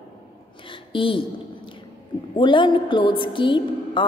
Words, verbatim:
E. Woolen clothes keep